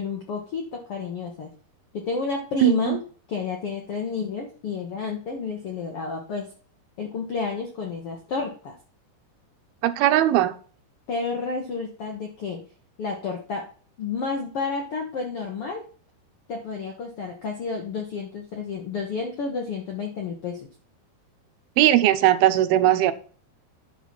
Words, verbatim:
un poquito cariñosas. Yo tengo una prima que ella tiene tres niños y ella antes le celebraba pues el cumpleaños con esas tortas. ¡Ah, caramba! Pero resulta de que la torta más barata, pues normal, te podría costar casi doscientos, trescientos, doscientos, doscientos veinte mil pesos. Virgen Santa, eso es demasiado.